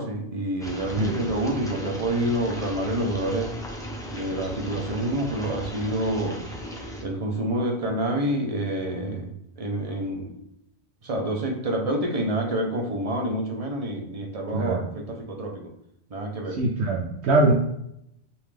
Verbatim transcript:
y la es lo único que ha podido calmar en los dolores de la articulación del músculo ha sido el consumo de cannabis eh, en, en o sea, dosis terapéutica y nada que ver con fumado, ni mucho menos, ni, ni estar bajo claro. efectos psicotrópicos, nada que ver. Sí, claro, claro.